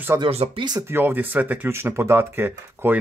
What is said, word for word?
sad još zapisati ovdje sve te ključne podatke koji